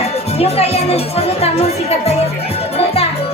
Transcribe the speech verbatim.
Yung kaya nagsaluta mo si Kataya. Luta.